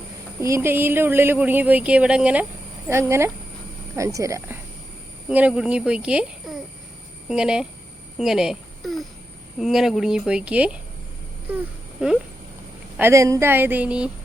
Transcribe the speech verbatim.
ഇതിൻ്റെ ഇതിൻ്റെ ഉള്ളിൽ കുടുങ്ങിപ്പോയിക്കേ. ഇവിടെ ഇങ്ങനെ അങ്ങനെ കാണിച്ചു തരാം. ഇങ്ങനെ കുടുങ്ങിപ്പോയിക്കേ. ഇങ്ങനെ ഇങ്ങനെ ഇങ്ങനെ കുടുങ്ങിപ്പോയിക്കേ. അതെന്തായത് ഇനി?